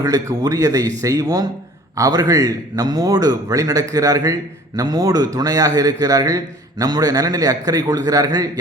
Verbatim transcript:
அவர்களுக்கு உரியதை செய்வோம். அவர்கள் நம்மோடு வழிநடக்கிறார்கள், நம்மோடு துணையாக இருக்கிறார்கள், நம்முடைய நலனிலே அக்கறை கொள்கிறார்கள்